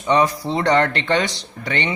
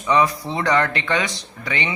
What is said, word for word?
of food articles, drinks,